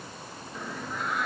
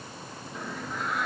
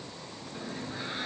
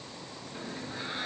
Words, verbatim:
(no speech)